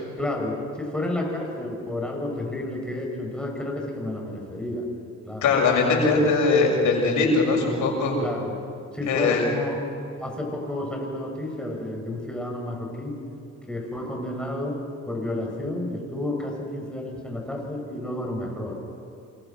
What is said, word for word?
Claro, si fuera en la cárcel por algo terrible que he hecho, entonces creo que sí que me la merecería. Claro, claro también depende de, del delito, ¿no? Supongo. Claro. Sí, que... como hace poco salió una noticia de, de un ciudadano marroquí que fue condenado por violación, estuvo casi quince años en la cárcel y luego era un error.